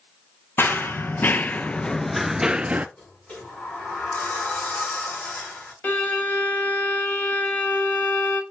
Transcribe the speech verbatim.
(no speech)